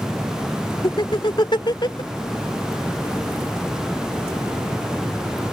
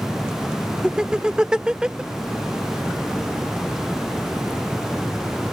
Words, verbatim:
(no speech)